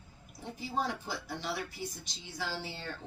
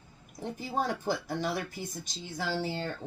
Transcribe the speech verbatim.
And if you want to put another piece of cheese on there